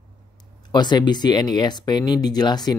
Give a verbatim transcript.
O C B C N I S P ini dijelasin